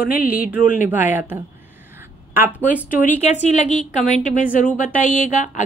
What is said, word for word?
ने lead role निभाया था। आपको स्टोरी कैसी लगी कमेंट में ज़रूर बताइएगा।